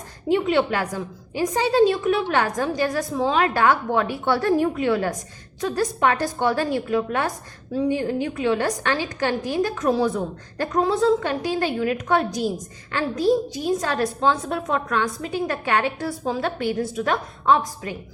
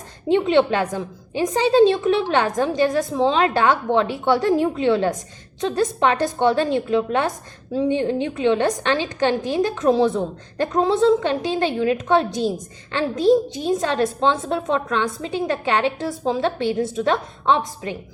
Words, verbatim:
nucleoplasm. Inside the nucleoplasm, there is a small dark body called the nucleolus. So this part is called the nucleolus, nucleolus, and it contains the chromosome. The chromosome contains the unit called genes, and these genes are responsible for transmitting the characters from the parents to the offspring.